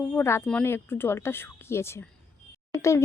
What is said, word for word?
তবু রাত মনে একটু জলটা শুকিয়েছে। একটা